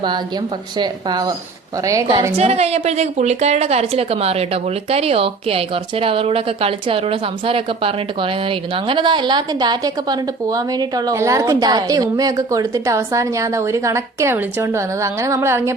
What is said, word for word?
ഭാഗ്യം. പക്ഷെ പാവം കൊറേ കുറച്ചേരം കഴിഞ്ഞപ്പോഴത്തേക്ക് പുള്ളിക്കാരുടെ കരച്ചിലൊക്കെ മാറി കേട്ടോ. പുള്ളിക്കാരി ഓക്കെ ആയി. കുറച്ചേരം അവരോടെ ഒക്കെ കളിച്ച് അവരോട് സംസാരമൊക്കെ പറഞ്ഞിട്ട് കുറെ നേരം ഇരുന്നു. അങ്ങനെ ദാ എല്ലാവർക്കും ഡാറ്റയൊക്കെ പറഞ്ഞിട്ട് പോവാൻ വേണ്ടിയിട്ടുള്ള എല്ലാവർക്കും ഡാറ്റയും ഉമ്മയൊക്കെ കൊടുത്തിട്ട് അവസാനം ഞാൻ ഒരു കണക്കിനെ വിളിച്ചോണ്ട് വന്നത്. അങ്ങനെ നമ്മൾ ഇറങ്ങിയ